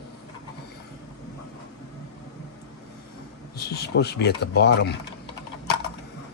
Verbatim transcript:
This is supposed to be at the bottom.